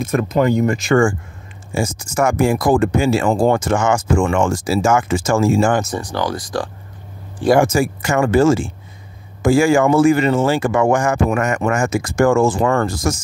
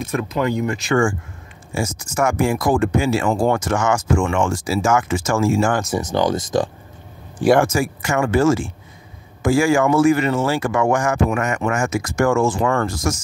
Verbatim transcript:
to the point you mature and st stop being codependent on going to the hospital and all this, and doctors telling you nonsense and all this stuff. You gotta take accountability. But yeah, y'all, I'm gonna leave it in a link about what happened when I when I had to expel those worms. It's a